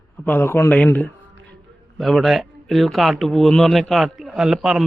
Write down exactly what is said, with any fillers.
അപ്പോൾ അതൊക്കെ ഉണ്ടായിട്ടുണ്ട്. ഇവിടെ ഒരു കാട്ടുപൂവെന്ന് പറഞ്ഞ കാട്ട് നല്ല പറമ്പ്